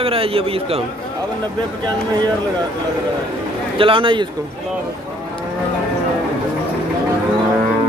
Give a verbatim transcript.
लग रहा है जी अभी इसका? अब नब्बे पचानवे हजार लगा लग रहा है। चलाना ही इसको।